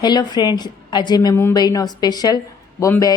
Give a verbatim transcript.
hello friends, આજે મેં મુંબઈનો special Bombay